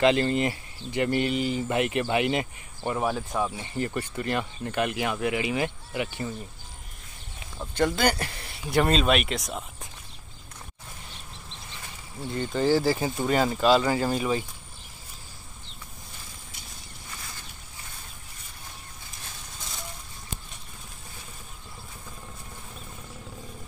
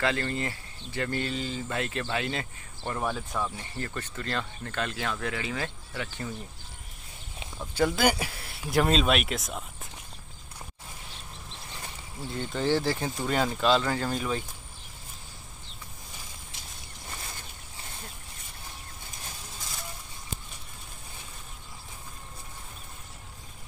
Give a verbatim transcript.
निकाली हुई हैं जमील भाई के भाई ने और वालिद साहब ने। ये कुछ तुरियाँ निकाल के यहाँ पे रेडी में रखी हुई हैं। अब चलते हैं जमील भाई के साथ जी। तो ये देखें तुरियाँ निकाल रहे हैं जमील भाई।